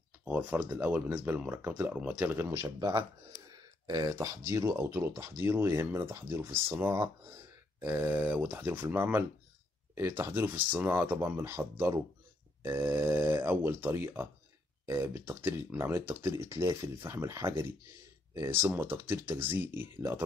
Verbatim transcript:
هو الفرض الاول بالنسبه للمركبات الاروماتيه الغير مشبعه آه تحضيره او طرق تحضيره. يهمنا تحضيره في الصناعه آه وتحضيره في المعمل. آه تحضيره في الصناعه طبعا بنحضره آه اول طريقه آه بالتقطير من عمليه تقطير اتلافي للفحم الحجري آه ثم تقطير تجزيئي لاطراف